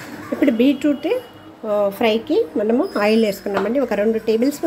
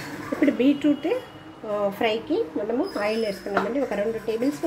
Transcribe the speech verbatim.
ఇప్పుడు బీట్రూట్ ఫ్రైకి మనము ఆయిల్ వేసుకున్నామండి. ఒక రెండు టేబుల్ స్పూన్